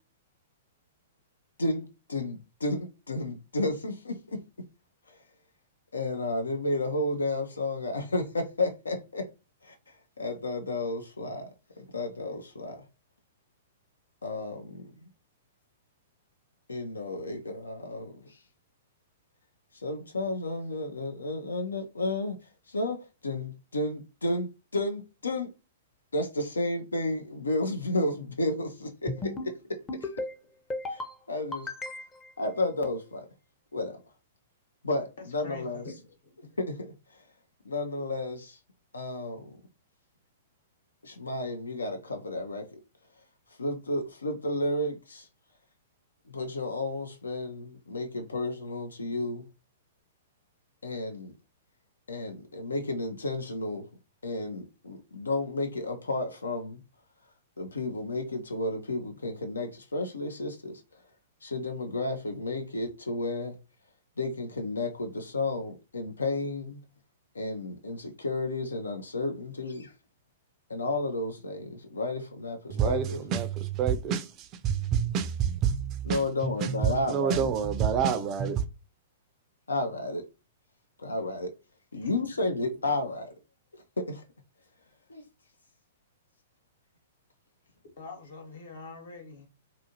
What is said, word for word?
Dun, dun, dun, dun, dun. And uh, they made a whole damn song out of that. I thought that was fly. I thought that was fly. Um, you know, it, um, sometimes I'm gonna, so, dun, dun, dun, dun, dun. That's the same thing Bills, Bills, Bills. I just, I thought that was funny. Whatever. But That's nonetheless, nonetheless, um, Shemayim, you gotta cover that record. Flip the flip the lyrics, put your own spin, make it personal to you, and and and make it intentional, and don't make it apart from the people. Make it to where the people can connect, especially sisters. It's your demographic. Make it to where they can connect with the song in pain and insecurities and uncertainty and all of those things. Write it from that perspective. Write it from that perspective. No, don't worry about it. I'll no, don't worry about it. I'll write it. I'll write it. I'll write it. You sing it. I'll write it. I was up here already.